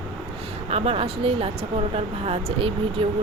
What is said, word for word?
আমার আসলে এই লাচ্ছা পরোটার ভাজ এই ভিডিওগুলো